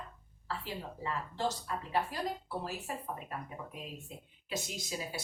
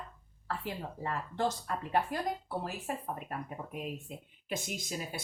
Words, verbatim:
haciendo las dos aplicaciones como dice el fabricante, porque dice que si se necesita